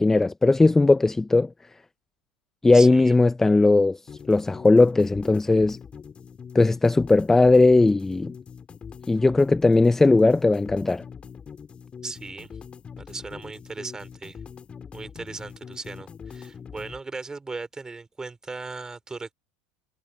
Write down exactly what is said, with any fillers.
cocineras, pero sí es un botecito y ahí Sí. mismo están los, los ajolotes, entonces pues está súper padre y, y yo creo que también ese lugar te va a encantar. Sí, vale, suena muy interesante, muy interesante, Luciano. Bueno, gracias, voy a tener en cuenta tu